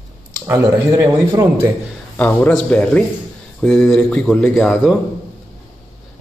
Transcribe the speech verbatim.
Allora, ci troviamo di fronte a un Raspberry, potete vedere qui collegato,